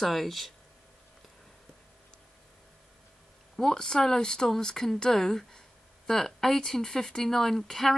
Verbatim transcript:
Stage. What Solo Storms can do that eighteen fifty-nine carry